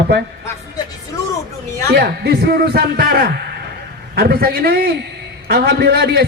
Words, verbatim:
Apa? Maksudnya di seluruh dunia? Ya, di seluruh Nusantara. Artinya gini, alhamdulillah dia